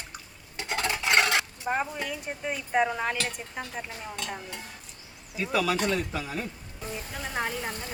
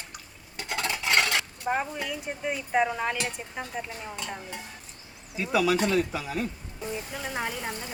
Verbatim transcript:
బాబు ఏం చెత్త తీస్తారు నాలుగు చెత్త అంతా అట్లనే ఉంటుంది తీస్తాం మంచిగా తీస్తాం కానీ ఎట్లా నాలుగు అందరూ